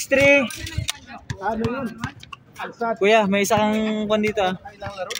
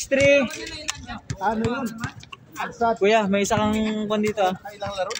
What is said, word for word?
Three. Ano yun? Kuya, may isa kang kwan dito ah.